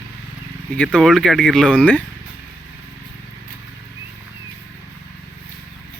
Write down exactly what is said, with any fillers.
ఈ గిత్త ఓల్డ్ కేటగిరీలో ఉంది.